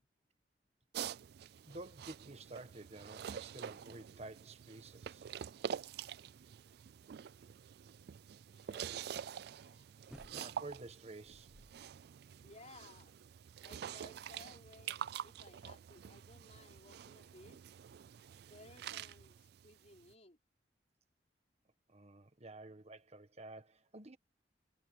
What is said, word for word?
Don't get me started, you know, basta mag-read tight spaces. For the stress. Yeah. I was saying if I have to, I don't mind working a bit better than squeezing in. Mm, yeah, you're right, Karika. Ang tingin